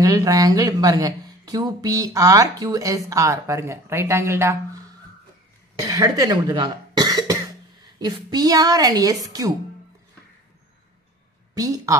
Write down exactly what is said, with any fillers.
triangle பாருங்க Q P R Q S R பாருங்க right angle டா. அடுத்து என்ன கொடுத்திருக்காங்க? If P R and S Q P